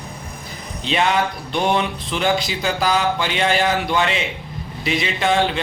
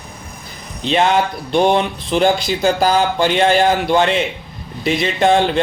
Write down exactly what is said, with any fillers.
यात दोन सुरक्षितता पर्यायांद्वारे डिजिटल